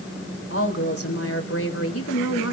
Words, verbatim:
All girls admire bravery, even though